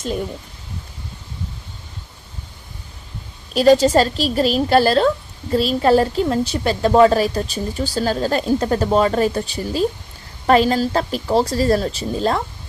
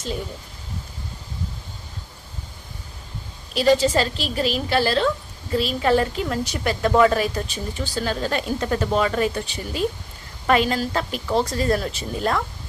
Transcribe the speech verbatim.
Slew. ఇది వచ్చేసరికి green colour, green కలర్కి మంచి పెద్ద బార్డర్ అయితే వచ్చింది. చూస్తున్నారు కదా, ఇంత పెద్ద బార్డర్ అయితే వచ్చింది. పైనంతా పికాక్స్ డిజైన్ వచ్చింది ఇలా.